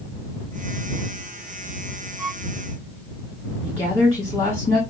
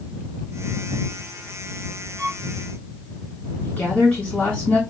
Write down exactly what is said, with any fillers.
He gathered his last nut